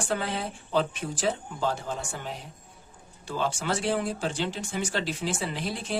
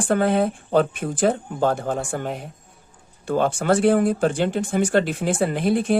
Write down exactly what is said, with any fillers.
समय है और फ्यूचर बाद वाला समय है। तो आप समझ गए होंगे। प्रेजेंट टेंस हम इसका डिफिनेशन नहीं लिखे हैं।